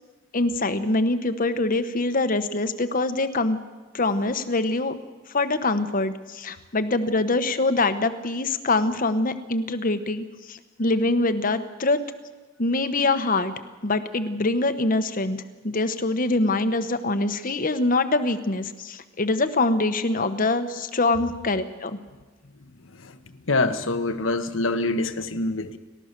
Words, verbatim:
inside. Many people today feel the restless because they compromise value for the comfort. But the brothers show that the peace comes from the integrity, living with the truth may be a hard, but it brings a inner strength. Their story reminds us that honesty is not a weakness; it is a foundation of the strong character. Yeah, so it was lovely discussing with you.